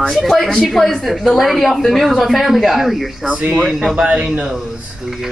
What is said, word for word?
She plays. She plays the, the lady off the news on Family Guy. See, nobody knows who you're.